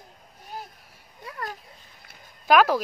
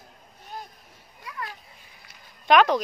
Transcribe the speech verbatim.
Chó tụi